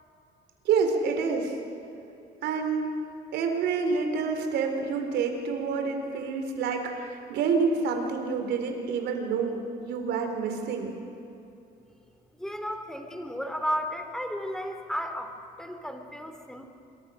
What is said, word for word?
Yes, it is. And every little step you take toward it feels like gaining something you didn't even know you were missing. You know, thinking more about it, I realize I often confuse sim-